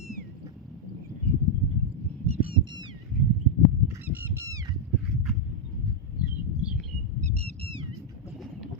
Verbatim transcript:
(no speech)